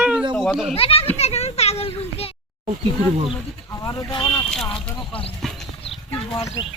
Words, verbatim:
কি করবো?